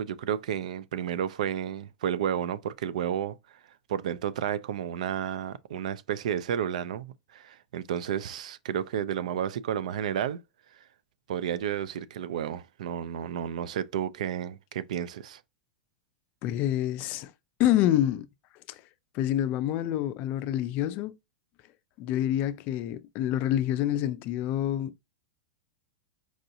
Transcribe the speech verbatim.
Pues yo creo que primero fue, fue el huevo, ¿no? Porque el huevo por dentro trae como una, una especie de célula, ¿no? Entonces creo que de lo más básico a lo más general, podría yo deducir que el huevo. No, no, no, no sé tú qué, qué pienses. Pues, pues si nos vamos a lo, a lo religioso, yo diría que lo religioso en el sentido